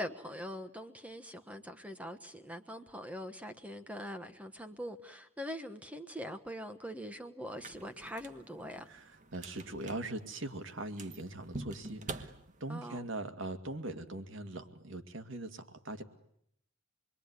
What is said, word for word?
北朋友冬天喜欢早睡早起，南方朋友夏天更爱晚上散步。那为什么天气啊会让各地生活习惯差这么多呀？那是主要是气候差异影响了作息。冬天哦，呢，呃，东北的冬天冷，又天黑的早，大家